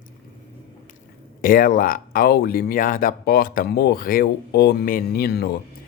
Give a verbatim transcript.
Ela, ao limiar da porta, morreu o menino.